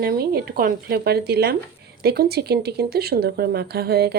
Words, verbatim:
আমি একটু কর্নফ্লেভার দিলাম। দেখুন চিকেনটি কিন্তু সুন্দর করে মাখা হয়ে গেছে।